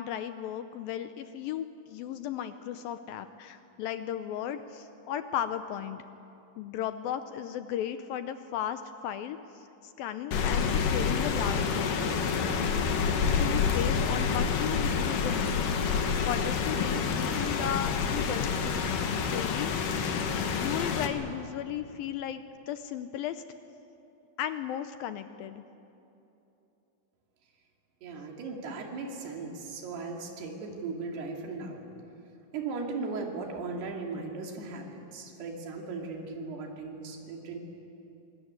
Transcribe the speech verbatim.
Drive work well if you use the Microsoft app like the Word or PowerPoint. Dropbox is the great for the fast file scanning and sharing the large files. Choose based on what you use the most. For the students using the Google daily, Google Drive usually feel like the simplest and most connected. Yeah, I think that makes sense. So I'll stick with Google Drive for now. I want to know about online reminders for habits. For example, drinking water, drink,